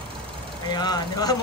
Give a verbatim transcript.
Ayan, di ba?